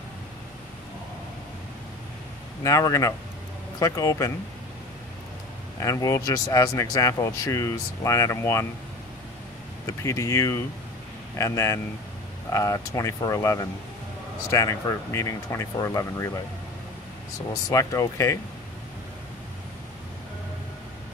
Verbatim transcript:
Now we're going to click open, and we'll just, as an example, choose line item one, the P D U, and then uh, twenty-four eleven, standing for meeting twenty-four eleven relay. So we'll select OK.